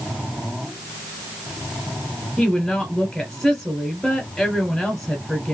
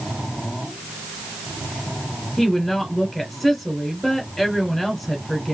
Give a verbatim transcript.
He would not look at Cicely, but everyone else had forgiven